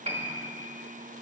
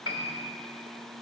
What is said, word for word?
(no speech)